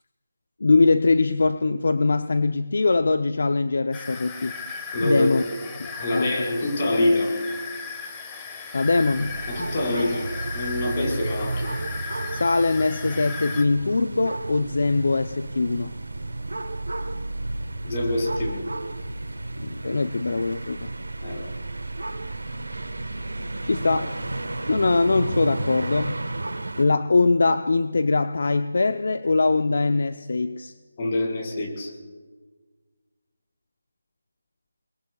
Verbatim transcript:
duemilatredici Ford, Ford Mustang G T o la Dodge Challenger R S T? La, la Demon, tutta la vita. La Demon? Ma tutta la vita, una bestia che macchina. Salem S sette Twin Turbo o Zenvo S T uno? Zenvo S T uno. Per noi è più bravo del turbo. Eh, Ci sta, non, non sono d'accordo. La Honda Integra Type R o la Honda N S X? Honda N S X.